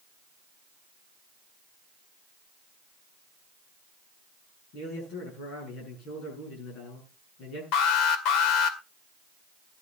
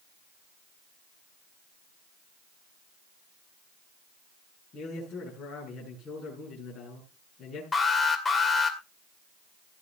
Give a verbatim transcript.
Nearly a third of her army had been killed or wounded in the battle, and yet